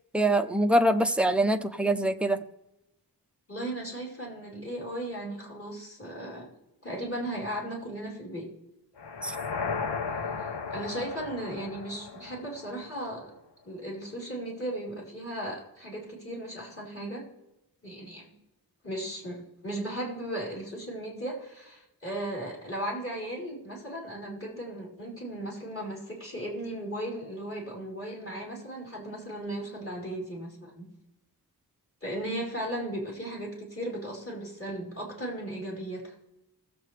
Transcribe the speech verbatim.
هي مجرد بس اعلانات وحاجات زي كده. والله انا شايفة ان ال إيه آي يعني خلاص آه، تقريبا هيقعدنا كلنا في البيت. انا شايفة ان يعني مش بحب بصراحة ال- السوشيال ميديا بيبقى فيها حاجات كتير مش احسن حاجة يعني. مش مش بحب السوشيال ميديا. آه لو عندي عيال مثلا انا بجد م- ممكن مثلا ما امسكش ابني موبايل، اللي هو يبقى موبايل معاه مثلا لحد مثلا ما يوصل لاعدادي مثلا، لان هي فعلا بيبقى فيها حاجات كتير بتأثر بالسلب اكتر من ايجابياتها.